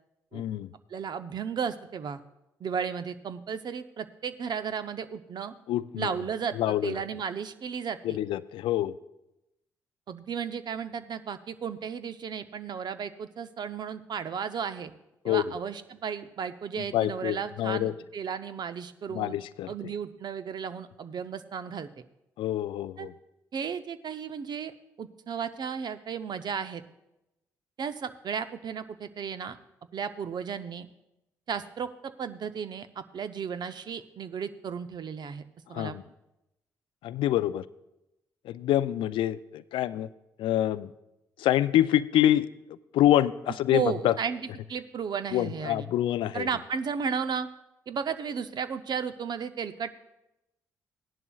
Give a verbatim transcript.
हं. आपल्याला अभ्यंग असतो तेव्हा दिवाळीमध्ये कंपल्सरी प्रत्येक घराघरामध्ये उटणं उटणं लावलं जातं, लावलं तेलाने जातं. मालिश केली जाते. केली जाते. हो. अगदी म्हणजे काय म्हणतात ना, बाकी कोणत्याही दिवशी नाही, पण नवरा-बायकोचा सण म्हणून पाडवा जो आहे, तेव्हा हो. अवश्य बाई बायको जी आहे ती बायको नवऱ्याला छान नवऱ्याची तेलाने मालिश करून, मालिश करते. अगदी उटणं वगैरे लावून अभ्यंग स्नान घालते. हो, हो, तर हो. हे जे काही म्हणजे उत्सवाच्या ह्या काही मजा आहेत, त्या सगळ्या कुठे ना कुठेतरी ना, आपल्या पूर्वजांनी शास्त्रोक्त पद्धतीने आपल्या जीवनाशी निगडीत करून ठेवलेल्या आहेत, असं मला हां. अगदी बरोबर. एकदम म्हणजे काय ना अ, सायंटिफिकली प्रूव्हन असं ते हो, म्हणतात. सायंटिफिकली प्रूव्हन आहे प्रूव्हन हे हां, आणि प्रूव्हन आहे कारण हे. आपण जर म्हणावं ना, की बघा तुम्ही दुसऱ्या कुठच्या ऋतूमध्ये तेलकट